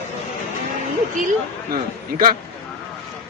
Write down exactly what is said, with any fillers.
నిఖిల్ ఇంకా